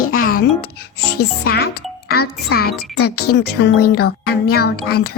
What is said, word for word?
and she sat outside the kitchen window and meowed until